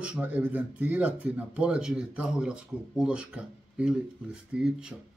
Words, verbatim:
evidentirati na poređenje tahografskog uloška ili listića.